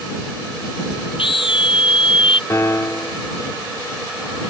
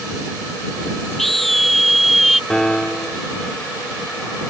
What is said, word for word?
(no speech)